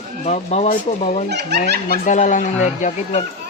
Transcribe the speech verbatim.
Ba bawal po, bawal. May magdala lang ng life jacket, wag